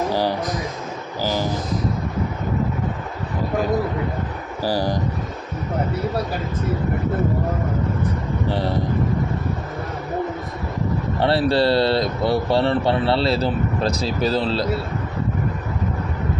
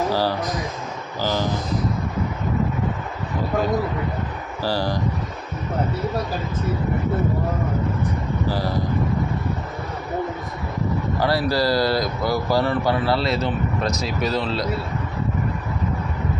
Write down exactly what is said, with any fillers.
ஆனால் இந்த பதினொன்று பன்னெண்டு நாளில் எதுவும் பிரச்சனை இப்போ எதுவும் இல்லை.